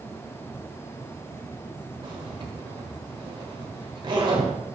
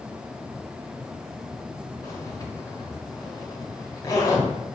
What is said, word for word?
(no speech)